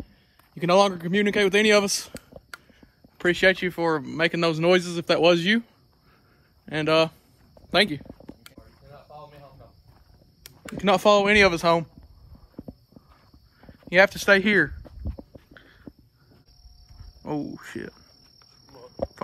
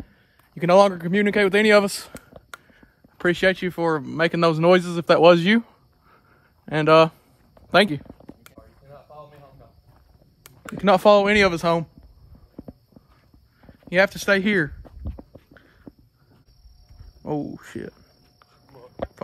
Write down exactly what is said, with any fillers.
You can no longer communicate with any of us. Appreciate you for making those noises if that was you. And uh, thank you. You cannot follow any of us home. You have to stay here. Oh, shit.